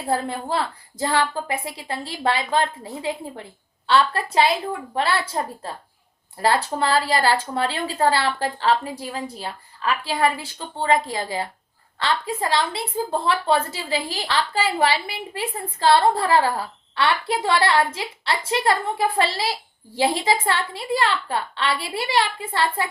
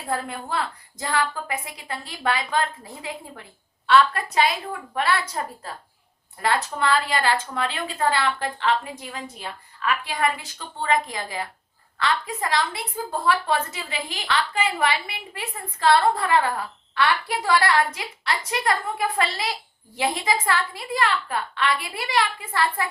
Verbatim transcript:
घर में हुआ जहां आपको पैसे की तंगी बाय बर्थ नहीं देखनी पड़ी। आपका चाइल्डहुड बड़ा अच्छा बीता, राजकुमार या राजकुमारियों की तरह आपका आपने जीवन जिया, आपके हर विश को पूरा किया गया। आपकी सराउंडिंग्स भी बहुत पॉजिटिव रही, आपका एनवायरनमेंट भी संस्कारों भरा रहा। आपके द्वारा अर्जित अच्छे कर्मों के फल ने यहीं तक साथ नहीं दिया आपका, आगे भी वे आपके साथ साथ